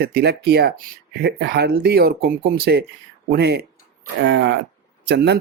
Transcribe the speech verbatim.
से तिलक किया, हल्दी और कुमकुम से उन्हें चंदन